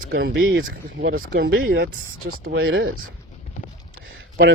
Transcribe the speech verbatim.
it's going to be, it's what it's going to be. That's just the way it is.